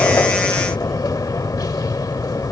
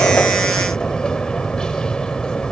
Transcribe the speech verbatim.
(no speech)